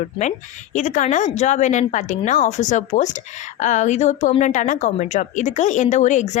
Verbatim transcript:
Recruitment. இதுக்கான job என்னென்னு பார்த்தீங்கன்னா ஆஃபீஸர் போஸ்ட். இது ஒரு பெர்மனெண்ட்டான கவர்மெண்ட் ஜாப். இதுக்கு எந்த ஒரு எக்ஸாம்